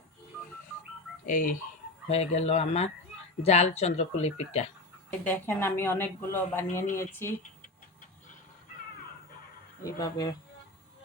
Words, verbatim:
এই হয়ে গেল আমার জাল চন্দ্রপুলি পিঠা। দেখেন আমি অনেকগুলো বানিয়ে নিয়েছি। এইভাবে